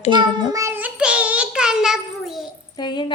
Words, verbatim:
വരുന്നു.